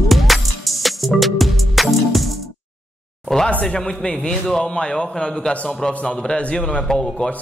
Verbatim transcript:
Olá, seja muito bem-vindo ao maior canal de educação profissional do Brasil. Meu nome é Paulo Costa.